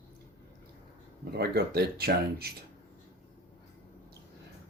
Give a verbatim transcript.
But I got that changed.